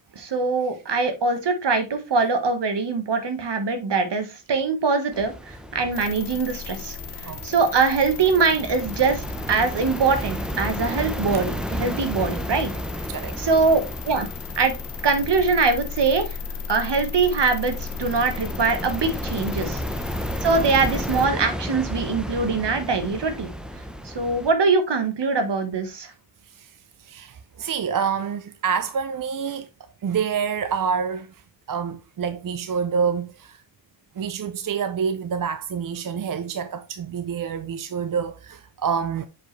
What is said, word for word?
So I also try to follow a very important habit, that is staying positive and managing the stress. So a healthy mind is just as important as a health body, healthy body, right? Correct. So yeah, at conclusion I would say uh, healthy habits do not require a big changes. So they are the small actions we include in our daily routine. So what do you conclude about this? See, um, as per me, there are um, like we should um, we should stay update with the vaccination. Health checkup should be there. We should uh, um,